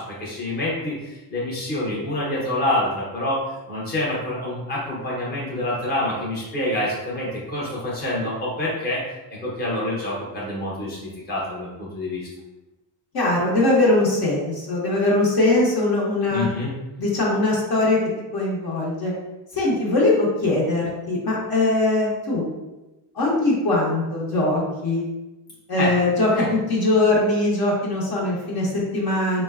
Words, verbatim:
perché se gli metti le missioni una dietro l'altra, però non c'è un acco un accompagnamento della trama che mi spiega esattamente cosa sto facendo o perché, ecco che allora il gioco perde molto di significato dal mio punto di vista. Chiaro, deve avere un senso, deve avere un senso, una una Mh-mh. diciamo una storia che ti coinvolge. Senti, volevo chiederti, ma, ehm, tu ogni quanto giochi? Eh, Ehm, giochi eh. tutti i giorni, giochi, non so, nel fine settimana?